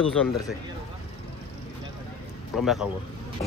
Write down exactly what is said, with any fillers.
घुसो अंदर से, मैं खाऊंगा।